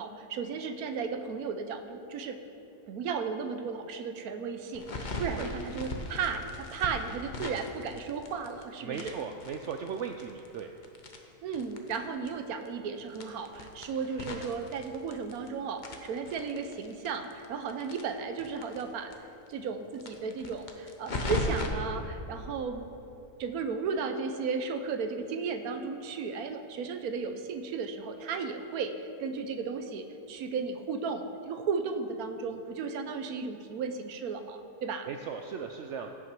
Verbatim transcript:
首先是站在一个朋友的角度，就是不要有那么多老师的权威性，不然的话他就怕，他怕你，他就自然不敢说话了，是不是？没错，没错，就会畏惧你，对。嗯，然后你又讲了一点是很好，说就是说在这个过程当中哦，首先建立一个形象，然后好像你本来就是好像把这种自己的这种呃思想啊，然后整个融入到这些授课的这个经验当中去，哎，学生觉得有兴趣的时候，他也会根据这个东西去跟你互动，这个互动的当中，不就相当于是一种提问形式了吗？对吧？没错，是的，是这样的。